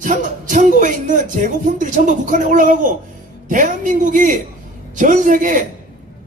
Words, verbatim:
창, 창고에 있는 재고품들이 전부 북한에 올라가고 대한민국이 전 세계